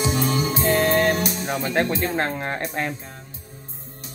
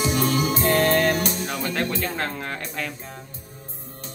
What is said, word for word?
Em. Rồi mình test qua chức năng ép em.